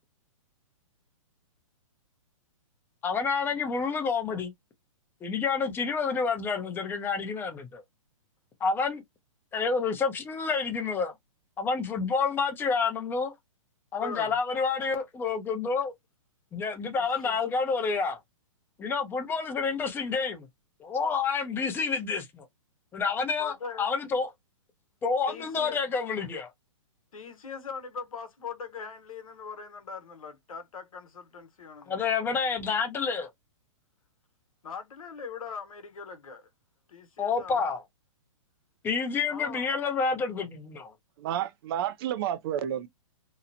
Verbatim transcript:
അവനാണെങ്കിൽ full comedy. എനിക്കാണ് ചിരി വന്നിട്ട് പാടില്ലായിരുന്നു ചെറുക്കൻ കാണിക്കുന്നത് കണ്ടിട്ട്. അവൻ റിസപ്ഷനിലായിരിക്കുന്നത്, അവൻ ഫുട്ബോൾ മാച്ച് കാണുന്നു, അവൻ കലാപരിപാടി നോക്കുന്നു. എന്നിട്ട് അവൻ ആൾക്കാരോട് പറയാ, you know football is an interesting game, oh I am busy with this. പിന്നെ അവന് അവന് തോന്നുന്നവരെയൊക്കെ വിളിക്കുക. ടി സി എസ് ആണ് ഇപ്പൊ പാസ്പോർട്ട് ഒക്കെ ഹാൻഡിൽ ചെയ്യുന്നെന്ന് പറയുന്നുണ്ടായിരുന്നല്ലോ. ടാറ്റ കൺസൾട്ടൻസി ആണ്. അതെ, എവിടെ? നാട്ടില് നാട്ടിലല്ലേ? ഇവിടെ അമേരിക്കയിലൊക്കെ ടി സി എസ് ഏറ്റെടുത്തിട്ടുണ്ടോ? നാട്ടില് മാത്രമേ ഉള്ളൂ.